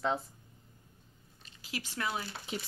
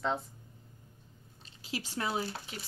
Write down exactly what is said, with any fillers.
Smells. Keep smelling. Keep